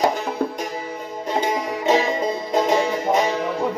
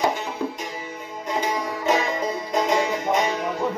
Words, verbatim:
(no speech)